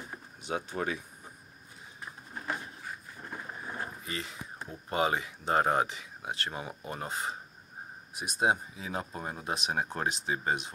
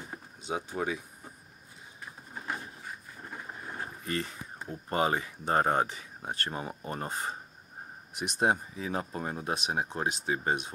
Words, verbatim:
zatvori i upali da radi. Znači imamo on-off sistem i napomenu da se ne koristi bez